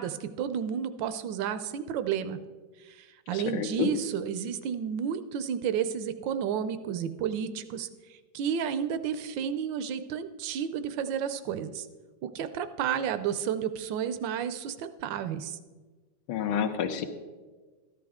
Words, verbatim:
que todo mundo possa usar sem problema. Além Certo. disso, existem muitos interesses econômicos e políticos que ainda defendem o jeito antigo de fazer as coisas, o que atrapalha a adoção de opções mais sustentáveis. Ah, faz sim.